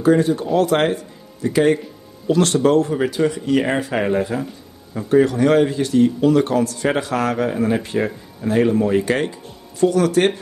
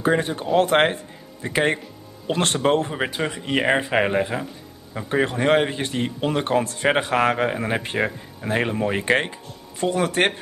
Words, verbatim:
Dan kun je natuurlijk altijd de cake ondersteboven weer terug in je airfryer leggen. Dan kun je gewoon heel eventjes die onderkant verder garen en dan heb je een hele mooie cake. Volgende tip.